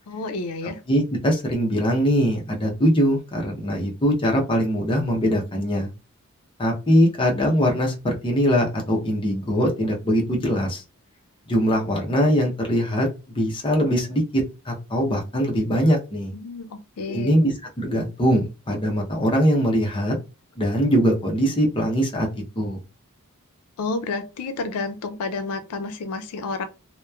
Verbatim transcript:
Oh, iya ya. Tapi kita sering bilang nih ada tujuh karena itu cara paling mudah membedakannya. Tapi kadang warna seperti nila atau indigo tidak begitu jelas. Jumlah warna yang terlihat bisa lebih sedikit atau bahkan lebih banyak nih. Mmm, oke. Ini bisa tergantung pada mata orang yang melihat dan juga kondisi pelangi saat itu. Oh, berarti tergantung pada mata masing-masing orang.